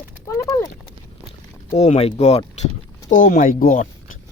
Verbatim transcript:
O my god, O my god,